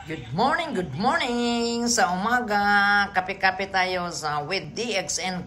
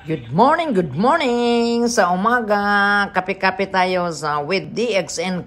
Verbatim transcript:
Good morning, good morning! Sa umaga, kape-kape tayo sa with D X N